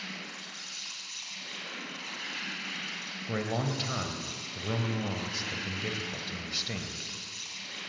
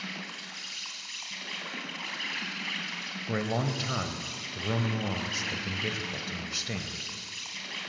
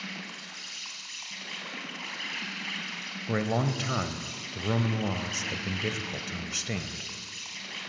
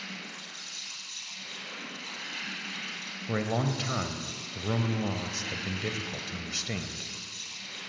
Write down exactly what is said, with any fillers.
For a long time, the Roman laws had been difficult to understand.